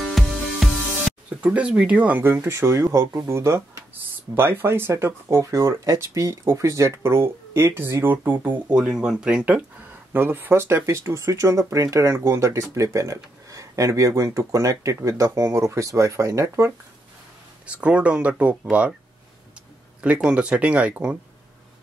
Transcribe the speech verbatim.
So today's video I'm going to show you how to do the Wi-Fi setup of your H P OfficeJet Pro eighty twenty-two all-in-one printer. Now the first step is to switch on the printer and go on the display panel, and we are going to connect it with the home or office Wi-Fi network. Scroll down the top bar, click on the setting icon,